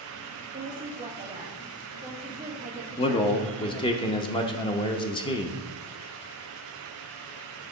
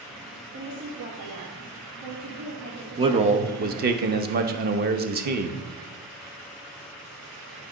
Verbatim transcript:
Woodhull was taken as much unawares as he.